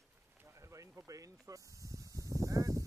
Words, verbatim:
Ja, han var inde på banen før.